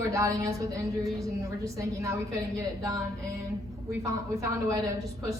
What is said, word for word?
We're doubting us with injuries, and we're just thinking that we couldn't get it done, and we found we found a way to just push